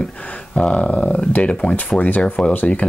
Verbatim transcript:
uh, data points for these airfoils that you can